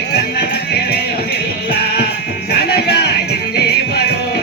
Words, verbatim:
Kannada